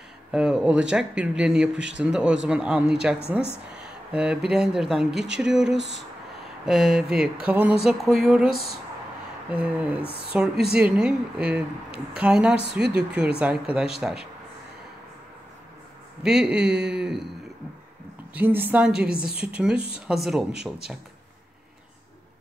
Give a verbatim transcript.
e, olacak. Birbirlerine yapıştığında o zaman anlayacaksınız. E, blenderdan geçiriyoruz e, ve kavanoza koyuyoruz. E, sonra üzerine e, kaynar suyu döküyoruz arkadaşlar. Ve e, Hindistan cevizi sütümüz hazır olmuş olacak.